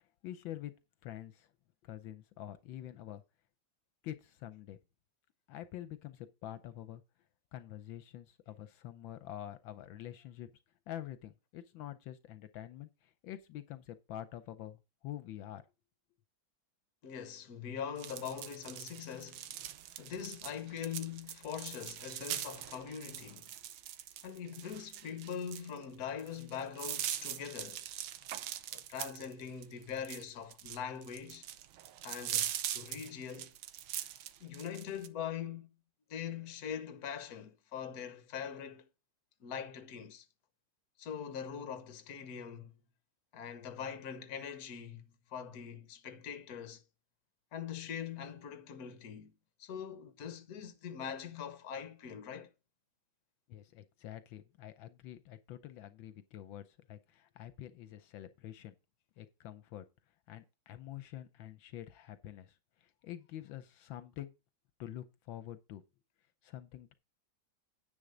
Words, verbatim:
We share with friends, cousins, or even our kids someday. I P L becomes a part of our conversations, our summer, or our relationships, everything. It's not just entertainment, it becomes a part of our who we are. Yes, beyond the boundaries and success, this I P L fosters a sense of community and it brings people from diverse backgrounds together, transcending the barriers of language and region, united by their shared passion for their favorite liked teams. So, the roar of the stadium and the vibrant energy for the spectators and the sheer unpredictability. So, this is the magic of I P L, right? Yes, exactly. I agree. I totally agree with your words. Like I P L is a celebration, a comfort, and emotion and shared happiness. It gives us something to look forward to, something